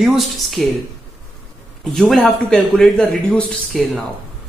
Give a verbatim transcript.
reduced scale. You will have to calculate the reduced scale now.